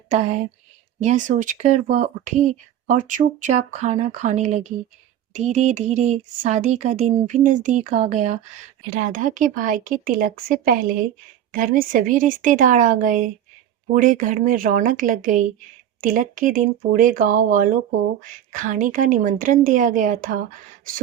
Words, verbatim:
लगता है। यह सोचकर वह उठी और चुपचाप खाना खाने लगी। धीरे धीरे शादी का दिन भी नज़दीक आ गया। राधा के भाई के तिलक से पहले घर में सभी रिश्तेदार आ गए। पूरे घर में रौनक लग गई। तिलक के दिन पूरे गांव वालों को खाने का निमंत्रण दिया गया था।